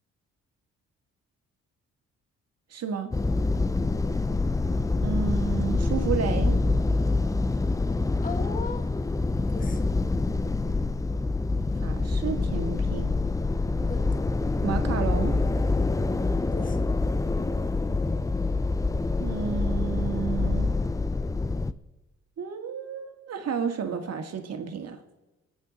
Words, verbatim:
是吗？嗯，舒芙蕾。哦，不是。法式甜品。马卡龙。不是。嗯，嗯，那还有什么法式甜品啊？